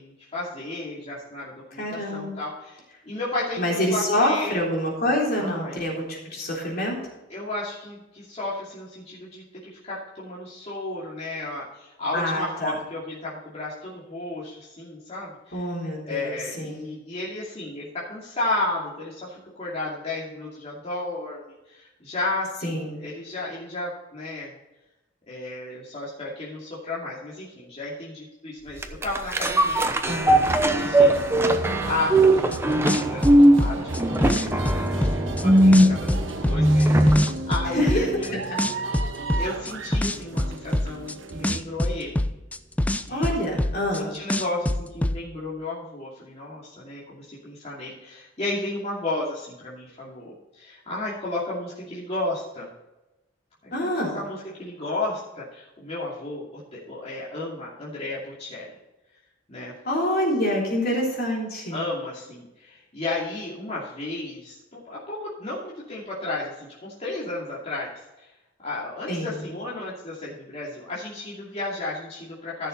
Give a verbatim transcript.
de fazer, já assinaram a documentação, Caramba. tal. E meu pai tem Mas ele uma sofre que alguma coisa ou não? Tem algum tipo de sofrimento? Eu acho que que sofre, assim, no sentido de ter que ficar tomando soro, né, a a última Ah, foto tá. que eu vi ele estava com o braço todo roxo, assim, sabe. Oh, meu Deus, Eh, sim. e e ele, assim, ele tá cansado, então ele só fica acordado dez minutos, já dorme. Já, assim, Sim. ele já ele já, né, eh, eu só espero que ele não sofra mais, mas enfim, já entendi tudo isso. Mas eu estava na academia e gente, rápido, dois meses. Aí eu senti, assim, uma sensação que me lembrou a ele. Olha. E Hã. senti um negócio, assim, que me lembrou meu avô. Eu falei: "Nossa", né, comecei a pensar nele. E aí veio uma voz, assim, pra mim e falou: "Ai, coloca a música que ele gosta". Aí fui colocar a Hã. música que ele gosta, o meu avô ode o eh, ama Andrea Bocelli, né. Olha, que interessante. Ama, assim. E aí, uma vez, pou há pouco não muito tempo atrás, assim, tipo uns três anos atrás, ah, antes, assim, Sim. um ano antes de eu sair do Brasil, a gente indo viajar, a gente indo pra casa